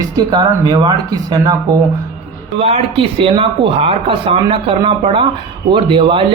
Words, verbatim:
इसके कारण मेवाड़ की सेना को मेवाड़ की सेना को हार का सामना करना पड़ा और देवालिया